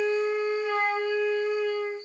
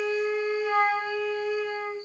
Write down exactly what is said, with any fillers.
(no speech)